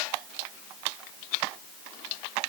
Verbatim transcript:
(no speech)